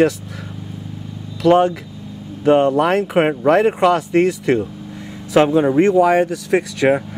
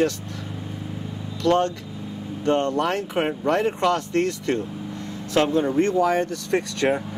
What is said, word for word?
Just plug the line current right across these two. So I'm going to rewire this fixture.